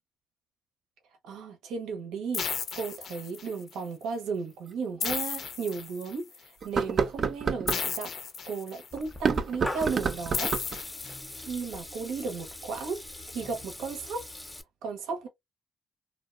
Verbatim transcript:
À, trên đường đi, cô thấy đường vòng qua rừng có nhiều hoa, nhiều bướm, nên không nghe lời mẹ dặn, cô lại tung tăng đi theo đường đó. Khi mà cô đi được một quãng thì gặp một con sóc. Con sóc